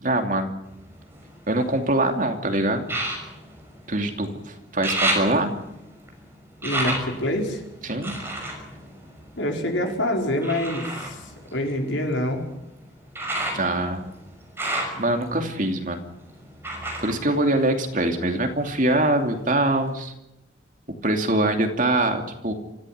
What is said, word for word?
Ah, mano, eu não compro lá não, tá ligado? Tu, tu faz compra lá? No Marketplace? Sim. Eu cheguei a fazer, mas hoje em dia não. Ah, mano, eu nunca fiz, mano. Por isso que eu vou de AliExpress mesmo. É confiável e tal. O preço ainda tá, tipo,